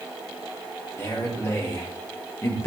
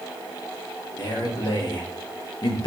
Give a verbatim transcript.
There it lay. You